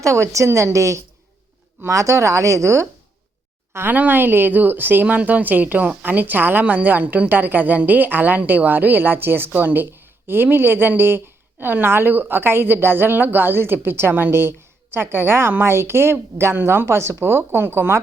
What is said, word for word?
వచ్చిందండి, మాతో రాలేదు, ఆనవాయి లేదు సీమంతం చేయటం అని చాలామంది అంటుంటారు కదండి. అలాంటి వారు ఇలా చేసుకోండి. ఏమీ లేదండి, నాలుగు ఒక ఐదు డజన్ల గాజులు తెప్పించామండి. చక్కగా అమ్మాయికి గంధం, పసుపు, కుంకుమ